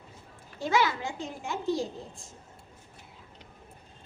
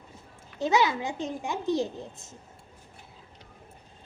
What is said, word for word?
এবার আমরা তেলটা দিয়ে দিয়েছি।